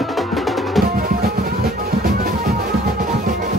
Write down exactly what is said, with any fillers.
(no speech)